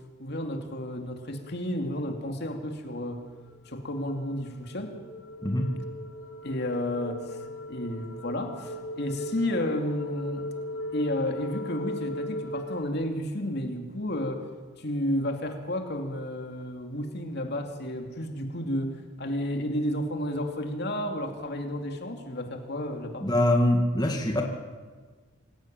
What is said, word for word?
ouvrir notre, notre esprit, ouvrir notre pensée un peu sur, sur comment le monde il fonctionne. Mmh. Et, euh, et voilà. Et si euh, et, euh, et vu que oui, tu as dit que tu partais en Amérique du Sud, mais du coup, euh, tu vas faire quoi comme euh, Woothing là-bas? C'est plus du coup de aller aider des enfants dans des orphelinats ou alors travailler dans des champs? Tu vas faire quoi euh, là-bas? Bah, là, je suis